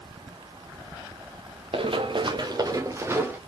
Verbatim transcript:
(no speech)